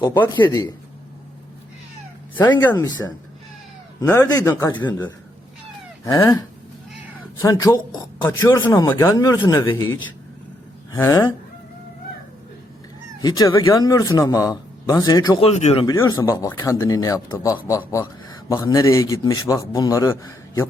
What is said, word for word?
Kopat kedi. Sen gelmişsin. Neredeydin kaç gündür? He? Sen çok kaçıyorsun ama gelmiyorsun eve hiç. He? Hiç eve gelmiyorsun ama. Ben seni çok özlüyorum biliyorsun. Bak bak kendini ne yaptı. Bak bak bak. Bak nereye gitmiş. Bak bunları yap.